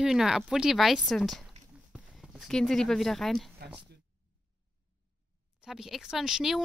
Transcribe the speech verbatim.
Hühner, obwohl die weiß sind. Jetzt gehen sie lieber wieder rein. Jetzt habe ich extra einen Schneehuhn